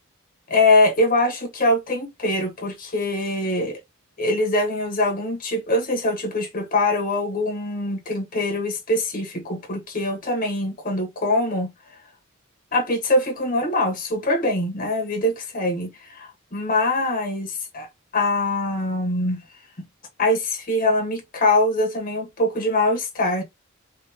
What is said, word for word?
É, eu acho que é o tempero, porque eles devem usar algum tipo, eu não sei se é o tipo de preparo ou algum tempero específico, porque eu também, quando como, a pizza eu fico normal, super bem, né? Vida que segue. Mas a, a esfirra, ela me causa também um pouco de mal-estar.